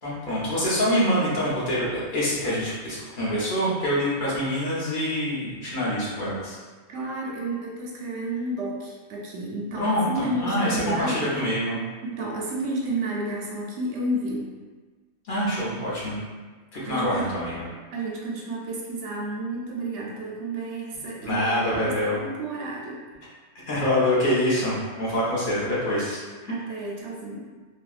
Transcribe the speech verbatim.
Então pronto, você só me manda então o roteiro, esse que a gente esse que conversou, que eu ligo para as meninas e finalizo com elas. Claro, eu eu tô escrevendo num doc aqui, então assim que a Pronto. gente Ah, aí você terminar compartilha comigo. então, assim que a gente terminar a ligação aqui, eu envio. Ah, show, ótimo. Fico A no aguardo gente então, amiga. a gente continua a pesquisar. Muito obrigada pela conversa e Nada, até mais valeu. tempo horário. Valeu, que isso. Vamos falar com você, até depois. Até, tchauzinho.